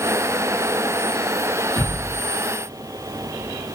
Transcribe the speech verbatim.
(no speech)